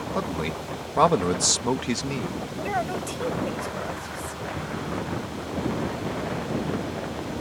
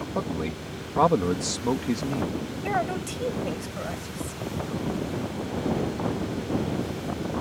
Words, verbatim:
Suddenly, Robin Hood smote his knee. There are no tea things for us, you see.